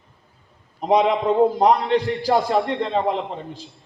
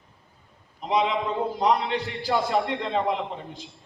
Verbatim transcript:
हमारा प्रभु मांगने से इच्छा से अधिक देने वाला परमेश्वर।